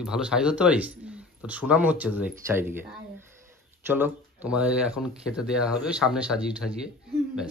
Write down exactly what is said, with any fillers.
ভালো শাড়ি ধরতে পারিস? তোর সুনাম হচ্ছে তো দেখ চারিদিকে। চলো তোমার এখন খেতে দেওয়া হবে, সামনে সাজিয়ে ঠাজিয়ে।